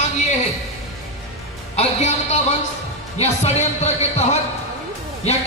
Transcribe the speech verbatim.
ये है अज्ञानता वंश या षड्यंत्र के तहत या